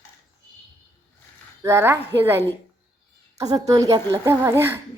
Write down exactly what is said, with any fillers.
जरा हे झाली, कसा तोल घेतला त्या माझ्या